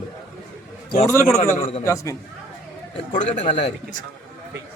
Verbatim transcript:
കൂടുതൽ കൊടുക്കണം ജാസ്മിൻ കൊടുക്കട്ടെ, നല്ല കാര്യം.